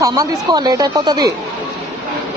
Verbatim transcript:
సామాన్ తీసుకోవాలి, లేట్ అయిపోతుంది.